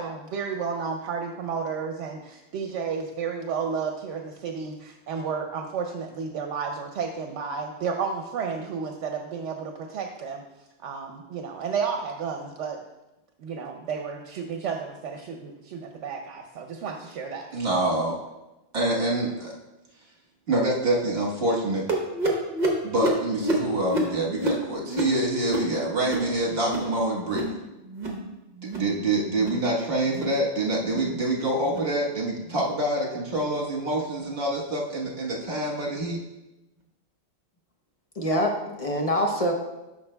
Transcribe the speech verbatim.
very well-known party promoters and D Js, very well-loved here in the city, and were, unfortunately, their lives were taken by their own friend who, instead of being able to protect them, um, you know, and they all had guns, but, you know, they were shooting each other instead of shooting shooting at the bad guys. So just wanted to share that. No, and, and no, that's definitely unfortunate. But let me see who else we got. We got Cortia here, we got Raymond here, Doctor Mo, and Brittany. Did, did, did, did we not train for that? Did, not, did, we, did we go over that? Did we talk about how to control those emotions and all that stuff in the, in the time of the heat? Yeah, and also